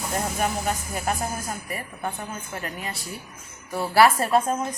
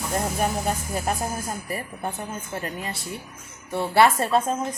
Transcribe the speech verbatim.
এখন যাবো গাছ থেকে কাঁচামরিচ আনতে, তো কাঁচামরিচ কয়টা নিয়ে আসি। তো গাছের কাঁচামরিচ